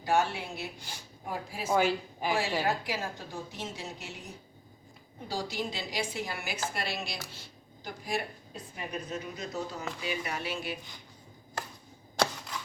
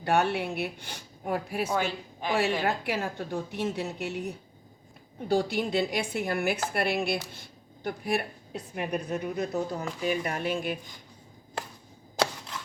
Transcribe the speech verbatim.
डाल लेंगे और फिर ऑयल ऑयल रख के ना तो दो तीन दिन के लिए दो तीन दिन ऐसे ही हम मिक्स करेंगे। तो फिर इसमें अगर ज़रूरत हो तो हम तेल डालेंगे।